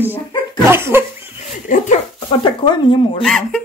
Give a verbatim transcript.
Это вот такое мне можно.